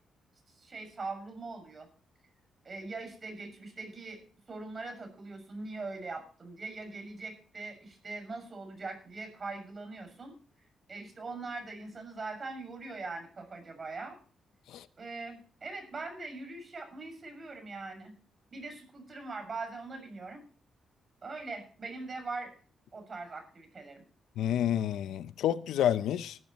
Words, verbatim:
şey savrulma oluyor. Ee, ya işte geçmişteki sorunlara takılıyorsun, niye öyle yaptım diye, ya gelecekte işte nasıl olacak diye kaygılanıyorsun. E işte onlar da insanı zaten yoruyor yani kafaca bayağı. Ee, evet, ben de yürüyüş yapmayı seviyorum yani. Bir de scooter'ım var, bazen ona biniyorum. Öyle, benim de var o tarz aktivitelerim. Hmm, çok güzelmiş.